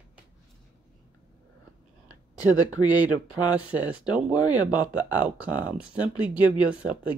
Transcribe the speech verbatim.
to the creative process. Don't worry about the outcome. Simply give yourself the